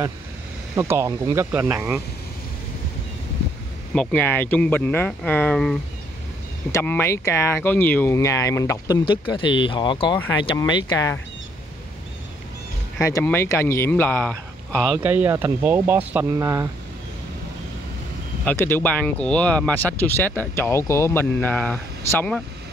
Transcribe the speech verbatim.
nó còn cũng rất là nặng. Một ngày trung bình đó à, trăm mấy ca, có nhiều ngày mình đọc tin tức á, thì họ có hai trăm mấy ca, hai trăm mấy ca nhiễm là ở cái thành phố Boston, ở cái tiểu bang của Massachusetts á, chỗ của mình à, sống á.